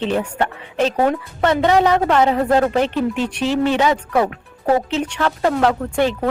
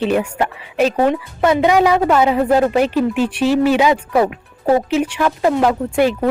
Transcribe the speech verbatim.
केली असता एकूण पंधरा लाख बारा हजार रुपये किमतीची मिराज कौर कोकिल छाप तंबाखूचे एकूण